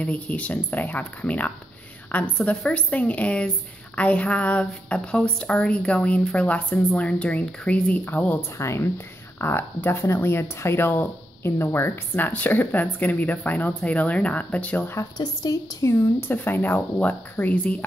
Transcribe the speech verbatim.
vacations that I have coming up. Um, so the first thing is I have a post already going for lessons learned during Crazy Owl Time. Uh, definitely a title in the works. Not sure if that's going to be the final title or not, but you'll have to stay tuned to find out what Crazy